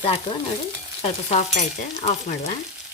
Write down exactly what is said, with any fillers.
ಸಾಕು ನೋಡಿ, ಸ್ವಲ್ಪ ಸಾಫ್ಟ್ ಆಯಿತು. ಆಫ್ ಮಾಡುವ.